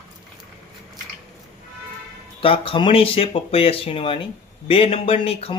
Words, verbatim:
તો આ ખમણી છે પપૈયા છીણવાની. બે નંબરની ખમણી